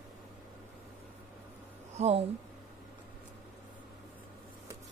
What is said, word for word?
home